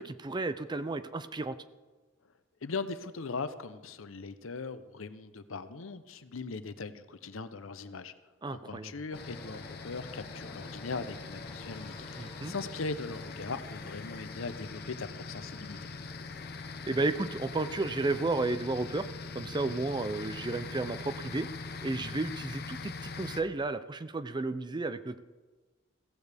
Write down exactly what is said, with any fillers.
qui pourraient totalement être inspirantes? Eh bien, des photographes comme Saul Leiter ou Raymond Depardon subliment les détails du quotidien dans leurs images. En Incroyable. peinture, Edward Hopper capture l'ordinaire avec une atmosphère unique. Mhm. S'inspirer de leur regard peut vraiment aider à développer ta propre sensibilité. Eh ben écoute, en peinture, j'irai voir euh, Edward Hopper, comme ça au moins euh, j'irai me faire ma propre idée, et je vais utiliser tous tes petits conseils là la prochaine fois que je vais aller au musée avec notre